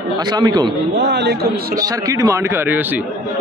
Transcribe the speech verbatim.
अस्सलाम वालेकुम सर की डिमांड कर रहे हो सी